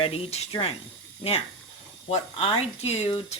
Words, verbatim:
at each string. Now, what I do to